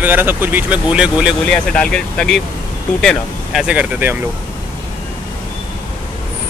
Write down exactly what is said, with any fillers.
वगैरह सब कुछ बीच में गोले गोले गोले ऐसे डाल के ताकि टूटे ना, ऐसे करते थे हम लोग।